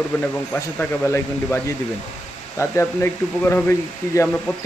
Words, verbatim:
করবেন এবং পাশে থাকা বেল আইকনটি বাজিয়ে দিবেন। তাতে আপনার একটু উপকার হবে কি যে আমরা